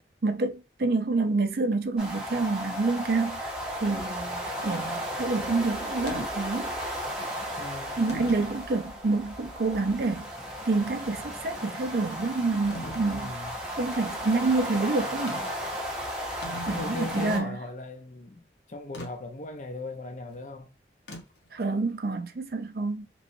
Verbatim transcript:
Mà tôi tôi nhớ không nhầm ngày xưa nói chung là Viettel là đáng lương cao thì để thay đổi công việc cũng rất là khó. Nhưng mà anh đấy cũng kiểu cũng, cũng cố gắng để tìm cách để sắp xếp để thay đổi, nhưng mà không thể nhanh như thế được. Thế là hỏi là trong buổi học là mỗi ngày thôi, còn anh nào nữa không? Không, còn chứ sao không.